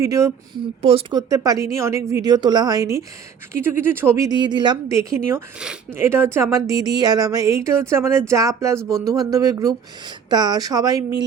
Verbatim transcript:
Video post করতে পারিনি, অনেক ভিডিও তোলা হয়নি, কিছু কিছু ছবি দিয়ে দিলাম, দেখে নিও। এটা হচ্ছে আমার দিদি আর আমার, এইটা হচ্ছে আমাদের যা প্লাস বন্ধুবান্ধবের গ্রুপ। তা সবাই মিলে